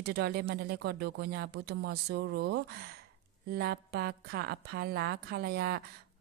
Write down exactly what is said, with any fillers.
Dole Mandale Kodogonya Butumoso La Paka Apala Kalaya